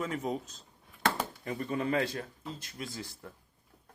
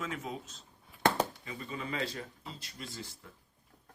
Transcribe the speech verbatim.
twenty volts, and we're going to measure each resistor.